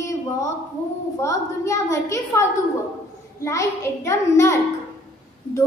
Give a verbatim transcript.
ये वर्क वो वर्क दुनिया भर के फालतू वर्क, लाइफ एकदम नर्क।